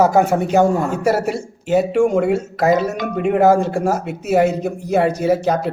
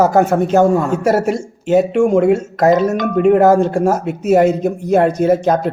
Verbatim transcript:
ആക്കാൻ ശ്രമിക്കാവുന്നതാണ്. ഇത്തരത്തിൽ ഏറ്റവും ഒടുവിൽ കയറിൽ നിന്നും പിടിവിടാതെ നിൽക്കുന്ന വ്യക്തിയായിരിക്കും ഈ ആഴ്ചയിലെ ക്യാപ്റ്റൻ.